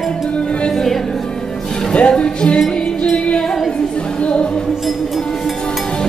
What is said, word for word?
Ever changing as it flows.